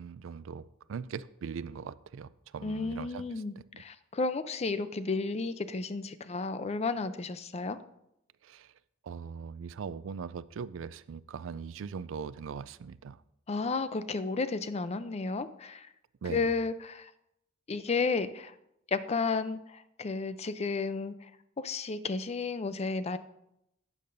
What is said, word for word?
정도는 계속 밀리는 것 같아요, 전이랑 생각했을 음. 때. 그럼 혹시 이렇게 밀리게 되신 지가 얼마나 되셨어요? 어 이사 오고 나서 쭉 일했으니까 한 이 주 정도 된 것 같습니다. 아 그렇게 오래되진 않았네요. 네. 그 이게 약간 그 지금 혹시 계신 곳에 날